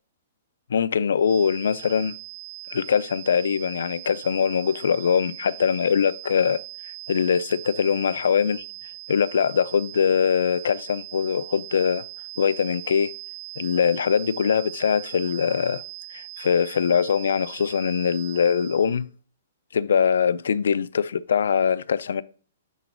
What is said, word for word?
ممكن نقول مثلا الكالسيوم تقريبا. يعني الكالسيوم هو الموجود في العظام. حتى لما يقولك آه، الستات اللي هم الحوامل يقولك لا ده خد آه، كالسيوم، خد خد، آه، فيتامين كي. ال- الحاجات دي كلها بتساعد في ال- في في العظام. يعني خصوصا إن ال- الأم تبقى بتدي الطفل بتاعها الكالسيوم.